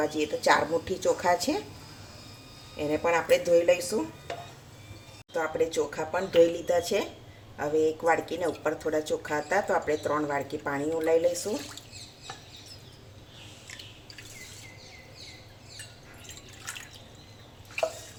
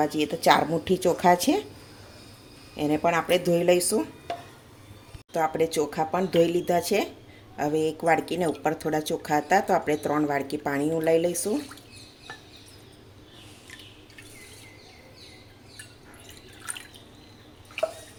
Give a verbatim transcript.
જઈએ તો ચાર મુઠ્ઠી ચોખા છે, એને પણ આપણે ધોઈ લઈશું. તો આપણે ચોખા પણ ધોઈ લીધા છે. હવે એક વાડકીને ઉપર થોડા ચોખા હતા તો આપણે ત્રણ વાડકી પાણી ઉલાઈ લઈશું.